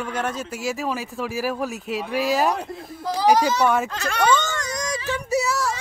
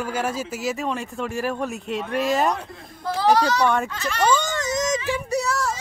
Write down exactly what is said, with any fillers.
वगैरह जित गए थे हुण इत्थे थोड़ी देर होली खेड रहे हैं इत्थे पार्क च।